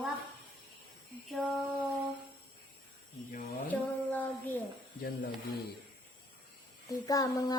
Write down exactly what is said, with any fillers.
Jo Jon Jon lagi. Jon lagi. Tiga mengapa